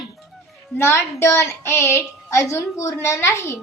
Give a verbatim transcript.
Not done at अजून पूर्ण नाही.